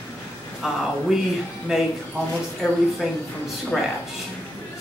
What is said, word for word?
Uh, we make almost everything from scratch.